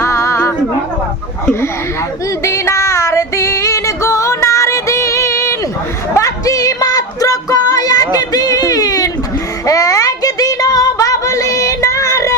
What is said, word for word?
দিনার দিন গুনার দিন বাকি মাত্র কয়েক দিন, একদিনও ভাবলি না রে